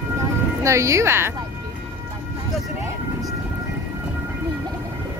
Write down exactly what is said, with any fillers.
No, you are. Doesn't it?